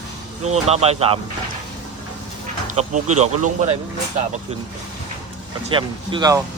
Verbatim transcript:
ลุงมาใบสามกระปุกกี่ดอกก็ลุงเมื่อไรลุงไม่กล้ามาคืนกระเทียมคือเรา